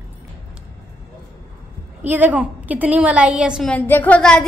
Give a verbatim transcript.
ये देखो कितनी मलाई है इसमें, देखो दादी।